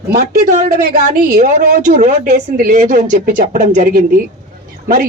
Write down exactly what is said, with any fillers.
మట్టి తోలడమే కానీ ఏ రోజు రోడ్డు వేసింది లేదు అని చెప్పి చెప్పడం జరిగింది. మరి